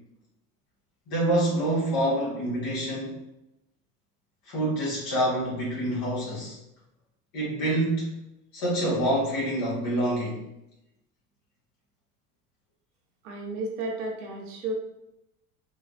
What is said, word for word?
There was no formal invitation. Food just traveled between houses. It built such a warm feeling of belonging. I miss that uh, casual